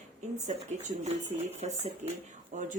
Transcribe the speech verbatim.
इन सब के चुंगल से ये फंस सके और जो